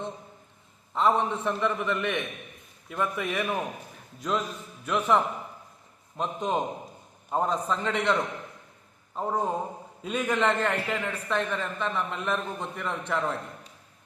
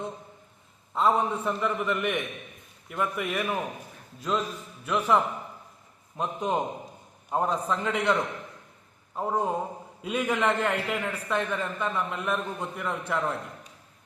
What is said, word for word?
ಆ ಒಂದು ಸಂದರ್ಭದಲ್ಲಿ ಇವತ್ತು ಏನು ಜೋಸ್ ಜೋಸಫ್ ಮತ್ತು ಅವರ ಸಂಗಡಿಗರು ಅವರು ಇಲೀಗಲ್ ಆಗಿ ಐ ಟಿ ಐ ನಡೆಸ್ತಾ ಇದ್ದಾರೆ ಅಂತ ನಮ್ಮೆಲ್ಲರಿಗೂ ಗೊತ್ತಿರೋ ವಿಚಾರವಾಗಿ